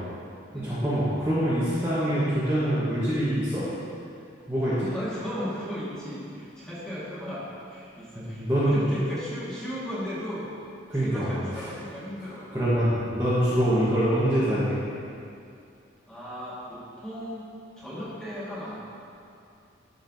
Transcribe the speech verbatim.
잠깐만. 그러면 이 세상에 존재하는 물질이 있어? 뭐가 있지? 어, 저 그거 있지. 잘 생각해봐. 있어. 넌 그러니까 쉬, 쉬운 건데도 그러니까 생각하기가 힘들어. 그러면 넌 주로 이걸 언제 사용해? 아, 보통 저녁 때 하나.